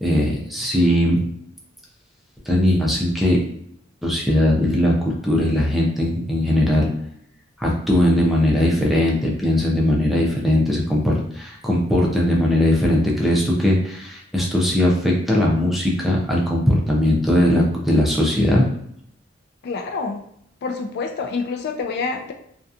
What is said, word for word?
eh, sí hacen que la sociedad, la cultura y la gente en, en general actúen de manera diferente, piensen de manera diferente, se comporten de manera diferente. ¿Crees tú que esto sí afecta la música al comportamiento de la, de la sociedad? Claro, por supuesto. Incluso te voy a,